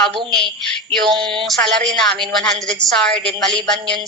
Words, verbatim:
pabungi. Yung salary namin, one hundred S A R, din maliban yun